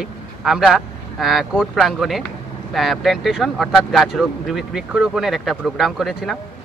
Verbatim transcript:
আমরা কোর্ট প্রাঙ্গণে প্ল্যান্টেশন অর্থাৎ গাছ বৃক্ষরোপণের একটা প্রোগ্রাম করেছিলাম।